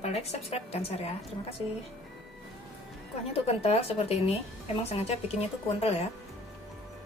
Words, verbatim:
like, subscribe, dan share ya. Terima kasih. Kuahnya tuh kental seperti ini. Emang sengaja bikinnya tuh kental ya.